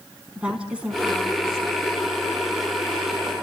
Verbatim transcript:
That is our